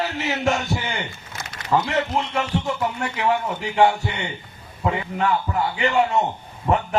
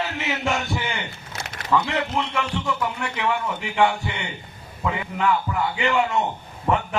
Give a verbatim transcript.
ની અંદર છે અમે ભૂલ કરશું તો તમને કહેવાનો અધિકાર છે, પણ એમના આપણા આગેવાનો બધા